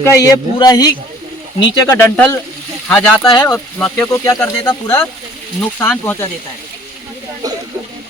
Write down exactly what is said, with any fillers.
का ये पूरा ही नीचे का डंठल खा जाता है और मक्के को क्या कर देता, पूरा नुकसान पहुंचा देता है।